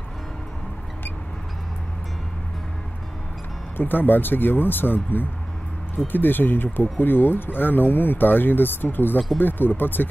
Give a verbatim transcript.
Então o trabalho seguia avançando, né? O que deixa a gente um pouco curioso é a não montagem das estruturas da cobertura. Pode ser que